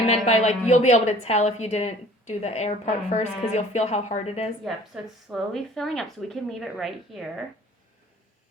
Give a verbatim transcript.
I meant by, like, you'll be able to tell if you didn't do the air part mm-hmm. first because you'll feel how hard it is. Yep, so it's slowly filling up. So we can leave it right here.